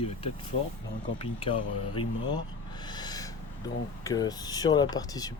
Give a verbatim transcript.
Tête forte dans le camping-car euh, Rimor. Donc euh, sur la partie supérieure